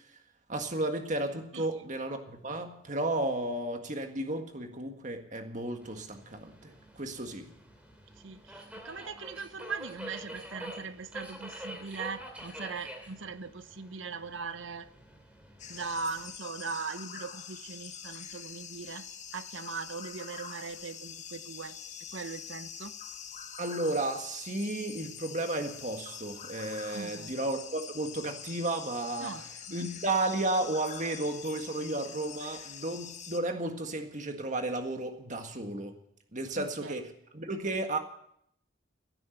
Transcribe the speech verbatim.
Assolutamente era tutto nella norma, però ti rendi conto che comunque è molto stancante. Questo sì. Sì. E come tecnico informatico invece per te non sarebbe stato possibile, non, sare- non sarebbe possibile lavorare da, non so, da libero professionista, non so come dire, a chiamata, o devi avere una rete comunque tua? È quello il senso? Allora, sì, il problema è il posto. Eh, Mhm. dirò una cosa molto cattiva, ma No. l'Italia, o almeno dove sono io a Roma, non, non è molto semplice trovare lavoro da solo. Nel senso Ok. che, a meno che